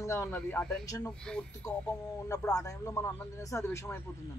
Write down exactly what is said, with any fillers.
ఉన్నది ఆ టెన్షన్ పూర్తి కోపం ఉన్నప్పుడు ఆ టైంలో మనం అన్నం తినేస్తే అది విషం అయిపోతుంది.